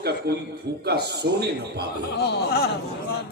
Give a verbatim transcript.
का कोई भूखा सोने न पावे।